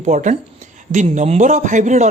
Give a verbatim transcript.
important. The number of hybrid